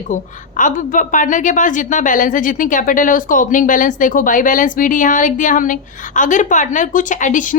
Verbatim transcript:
देखो अब पार्टनर के पास जितना बैलेंस है, जितनी कैपिटल है, उसका ओपनिंग बैलेंस देखो, बाई बैलेंस भी डी यहाँ लिख दिया हमने। अगर पार्टनर कुछ एडिशनल